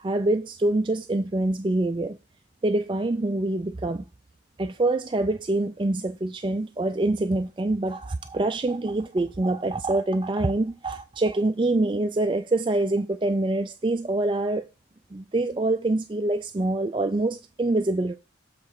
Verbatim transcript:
Habits don't just influence behavior, they define who we become. At first, habits seem insufficient or insignificant, but brushing teeth, waking up at certain time, checking emails, or exercising for ten minutes, these all are these all things feel like small, almost invisible